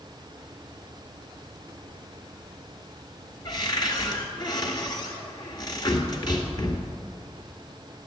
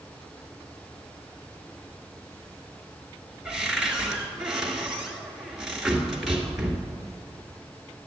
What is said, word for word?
(no speech)